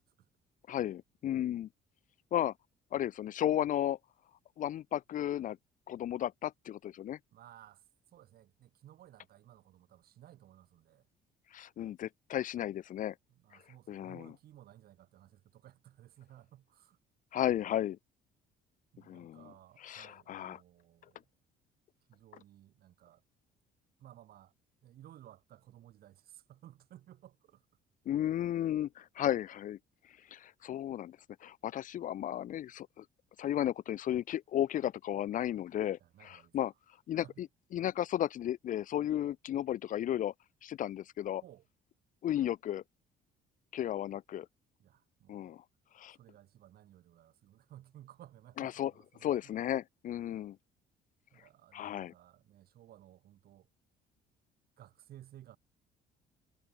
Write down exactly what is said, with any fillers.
はい。うん。まあ、あれですよね。昭和のわんぱくな子供だったっていうことですよね。まあ、そうですね。で、木登りなんか今の子供多分しないと思いますんで、うん、絶対しないですね。まあ、そもそも登るうん。気もないんじゃないかっていう話ですけど、とかやったらですね、あのはい、はい。うなんん。か、はい、ああの非常になんか、まあまあまあ、ねいろいろあった子供時代です。本当にもう。ー、うーん。はい、はい。そうなんですね。私はまあね、そ、幸いなことにそういうけ大怪我とかはないので、いや、ない方がいいですよ。まあ、田舎、い田舎育ちで、でそういう木登りとかいろいろしてたんですけど、ほ運よく怪我はなく、う。いや、うん。もう、それが一番何よりでございます。健康がないこあ、そう、とです。本そうです当に。ね。うん。いやー、でもなんはい。かね、昭和の本当、学生生活